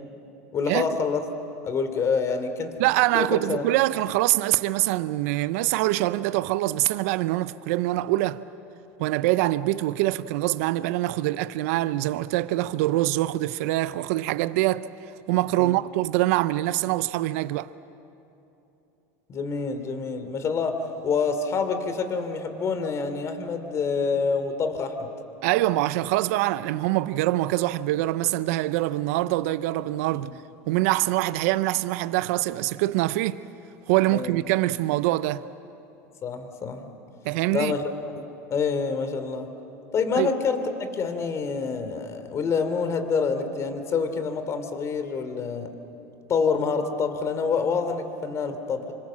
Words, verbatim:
والّا خلاص إيه؟ خلّصت؟ أقول ك يعني كنت في لأ أنا كليتك كنت في سنة الكلية كان خلاص ناقص لي مثلًا ناقص لي حوالي شهرين تلاتة وأخلّص، بس أنا بقى من وأنا في الكلية من وأنا أولى وأنا بعيد عن البيت وكده، فكان غصب عني بقى إن أنا آخد الأكل معايا زي ما قُلت لك كده، آخد الرز وآخد الفراخ وآخد الحاجات ديّة إمم. ومكرونات وأفضل أنا أعمل لنفسي أنا وأصحابي هناك بقى. جميل، جميل، ما شاء الله، وأصحابك شكلهم يحبون يعني أحمد آه، وطبخ أحمد. ايوه ما عشان خلاص بقى معنا لما هم بيجربوا ما كذا واحد بيجرب مثلا ده هيجرب النهارده وده يجرب النهارده ومن احسن واحد هيعمل احسن واحد ده خلاص يبقى ثقتنا فيه هو اللي ممكن إيه. يكمل في الموضوع ده. صح، صح. انت لا ما فاهمني؟ شاء إيه ما شاء الله. طيب ما طيب فكرت إنك يعني آه، ولا مو لهالدرجة إنك يعني تسوي كذا مطعم صغير ولا تطور مهارة الطبخ، لأنه وا- واضح إنك فنان في الطبخ.